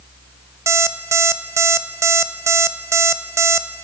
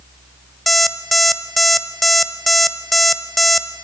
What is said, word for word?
(no speech)